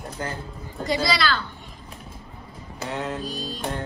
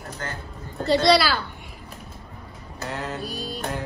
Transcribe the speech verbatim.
Cười tươi nào.